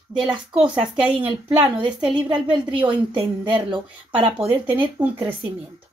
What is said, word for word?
de las cosas que hay en el plano de este libre albedrío, entenderlo para poder tener un crecimiento.